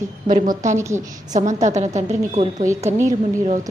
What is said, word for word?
మరి మొత్తానికి సమంత తన తండ్రిని కోల్పోయి కన్నీరు మున్నీరు అవుతున్న